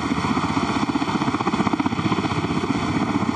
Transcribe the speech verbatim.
(no speech)